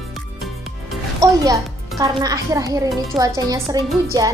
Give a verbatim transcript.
Oh iya, karena akhir-akhir ini cuacanya sering hujan,